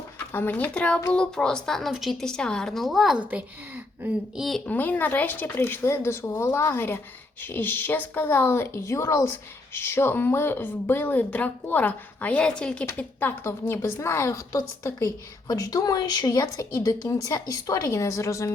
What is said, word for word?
А мені треба було просто навчитися гарно лазити. І ми нарешті прийшли до свого лагеря. І ще сказали Юрлс, що ми вбили дракора, а я тільки підтакнув, ніби знаю, хто це такий. Хоч думаю, що я це і до кінця історії не зрозумів.